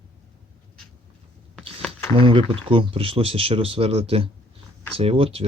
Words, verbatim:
В моєму випадку прийшлося ще розсверлити цей отвір.